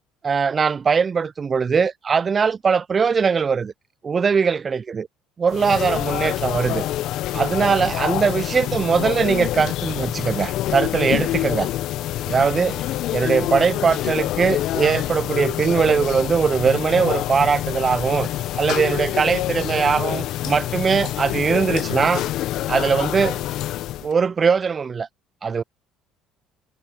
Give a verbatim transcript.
அ நான் பயன்படுத்தும் பொழுது, அதனால பல பிரயோஜனங்கள் வருது. உதவிகள் கிடைக்குது. பொருளாதார முன்னேற்றம் வருது. அதனால அந்த விஷயத்த முதல்ல நீங்க கருத்துல வச்சுக்கங்க. கருத்துல எடுத்துக்கங்க. அதாவது என்னுடைய படைப்பாற்றலுக்கு ஏற்படக்கூடிய பின்விளைவுகள் வந்து ஒரு வெறுமனே ஒரு பாராட்டுதலாகவும், அல்லது என்னுடைய கலை திறமையாகவும் மட்டுமே அது இருந்துருச்சுன்னா, அதுல வந்து ஒரு பிரயோஜனமும் இல்ல. அது